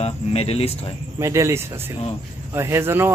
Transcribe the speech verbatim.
medallist হয় medallist আছিল অ হেজনো